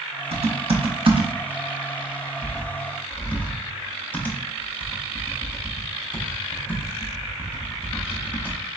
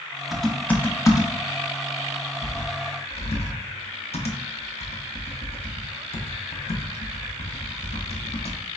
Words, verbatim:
(no speech)